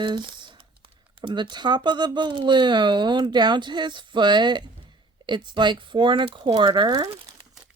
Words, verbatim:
is from the top of the balloon down to his foot, it's like four and a quarter.